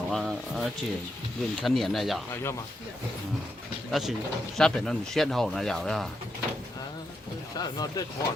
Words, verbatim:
啊，而且跟看年那样。要吗？嗯，但是下边那你线好那样呀。啊，下边那这好。